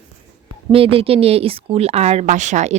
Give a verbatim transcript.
মেয়েদেরকে নিয়ে স্কুল আর বাসা